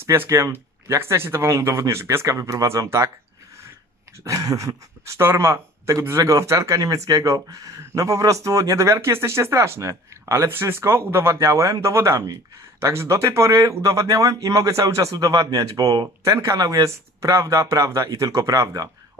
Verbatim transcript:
z pieskiem. Jak chcecie, to wam udowodnię, że pieska wyprowadzam tak. Sztorma, tego dużego owczarka niemieckiego. No po prostu niedowiarki jesteście straszne. Ale wszystko udowadniałem dowodami. Także do tej pory udowadniałem i mogę cały czas udowadniać, bo ten kanał jest prawda, prawda i tylko prawda.